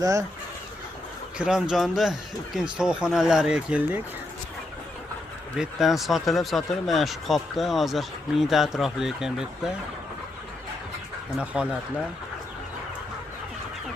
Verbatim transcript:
Ikromjonni ikkinchi tovuqxonalariga keldik. Bu yerdan sotilib sotilib mana shu qopda hozir mingta atrofida ekan bu yerda. Mana holatlar.